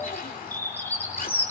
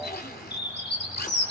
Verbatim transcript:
(no speech)